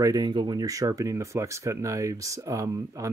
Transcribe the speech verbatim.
right angle when you're sharpening the flex cut knives um, on